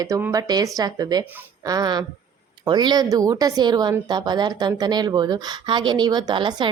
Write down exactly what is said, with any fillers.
ತುಂಬ ಟೇಸ್ಟ್ ಆಗ್ತದೆ, ಒಳ್ಳೆಯದು ಊಟ ಸೇರುವಂಥ ಪದಾರ್ಥ ಅಂತಲೇ ಹೇಳ್ಬೋದು. ಹಾಗೆಯೇ ಇವತ್ತು ಅಲಸಂಡೆ